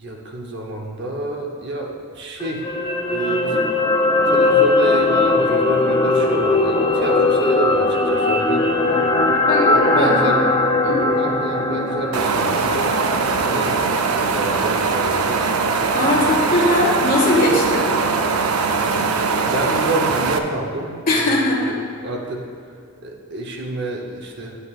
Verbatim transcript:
Yakın zamanda ya şey e, bizim televizyonda yayınlanan Güldür Güldür şovlarının tiyatro sayılır açıkçası. Onun benzer yani benzer bir şey. Ama çok güzel. Nasıl geçti? Ben bir yorumda kaldım. Artık eşim ve işte